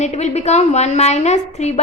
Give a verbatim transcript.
It will become one minus three by